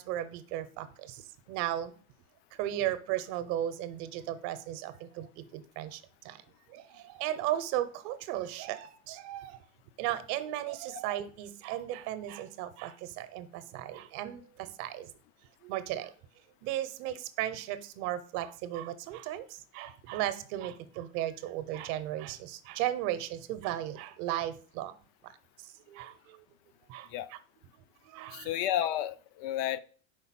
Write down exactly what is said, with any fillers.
or a bigger focus. Now, career, personal goals, and digital presence often compete with friendship time. And also cultural shift. You know, in many societies, independence and self-focus are emphasized, emphasized more today. This makes friendships more flexible, but sometimes less committed compared to older generations. Generations who valued lifelong bonds. Yeah. So yeah, let